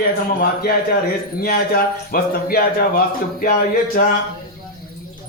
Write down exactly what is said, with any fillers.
समवाक्याय च रेष्ण्याय च वस्तव्याय च वास्तुप्याय च